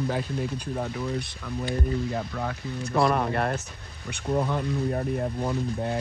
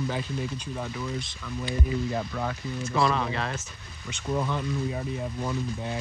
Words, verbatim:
Back to Naked Truth Outdoors. I'm Larry. We got Brocky. What's going on, guys? We're squirrel hunting. We already have one in the bag.